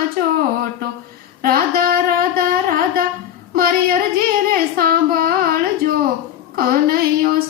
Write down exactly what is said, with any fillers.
ચોટો રાધા રાધા રાધા મારી અરજી રે સાંભળજો કનૈયો